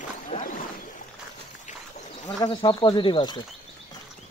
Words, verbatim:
আমার কাছে সব পজিটিভ আছে।